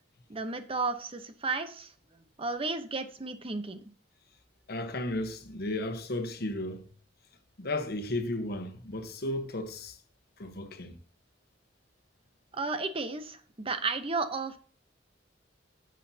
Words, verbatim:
The myth of Sisyphus always gets me thinking. Alchemist, the absurd hero. That's a heavy one, but so thought provoking. Uh, it is the idea of